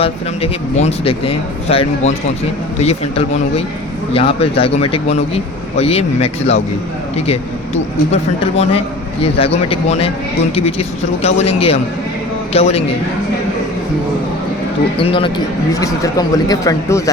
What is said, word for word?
बाद फिर हम देखें बोन्स देखते हैं साइड में बोन्स कौन सी हैं। तो ये फ्रंटल बोन हो गई, यहाँ पर जाइगोमेटिक बोन होगी और ये मैक्सिला होगी, ठीक है। तो ऊपर फ्रंटल बोन है, ये जाइगोमेटिक बोन है, तो उनके बीच के स्ट्रक्चर को क्या बोलेंगे हम, क्या बोलेंगे? तो इन दोनों की बीच के स्ट्रक्चर को हम बोलेंगे फ्रंटो